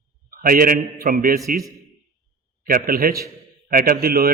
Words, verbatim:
higher end from base is capital H, height of the lower